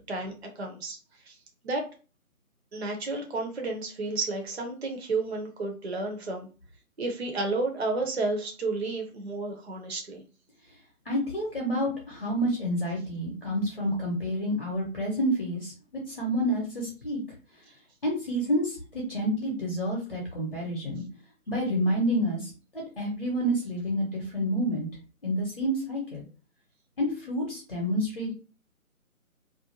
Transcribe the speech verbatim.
time comes. That natural confidence feels like something human could learn from if we allowed ourselves to live more honestly. I think about how much anxiety comes from comparing our present phase with someone else's peak. And seasons, they gently dissolve that comparison by reminding us that everyone is living a different moment in the same cycle. And fruits demonstrate